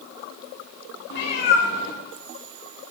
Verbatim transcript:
(no speech)